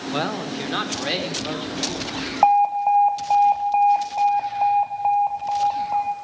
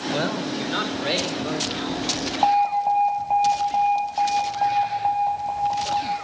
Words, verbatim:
Well, you're not great, but